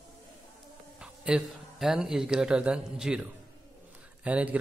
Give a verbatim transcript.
if n is greater than zero, n is